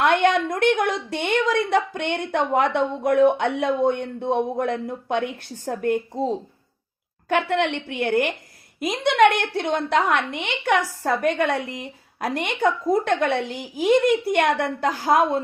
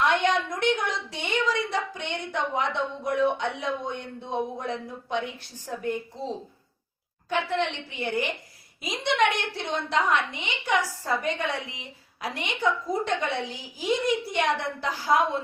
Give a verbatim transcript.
ಆಯಾ ನುಡಿಗಳು ದೇವರಿಂದ ಪ್ರೇರಿತವಾದವುಗಳು ಅಲ್ಲವೋ ಎಂದು ಅವುಗಳನ್ನು ಪರೀಕ್ಷಿಸಬೇಕು. ಕರ್ತನಲ್ಲಿ ಪ್ರಿಯರೇ, ಇಂದು ನಡೆಯುತ್ತಿರುವಂತಹ ಅನೇಕ ಸಭೆಗಳಲ್ಲಿ, ಅನೇಕ ಕೂಟಗಳಲ್ಲಿ ಈ ರೀತಿಯಾದಂತಹ